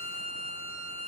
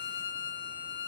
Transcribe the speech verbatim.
(no speech)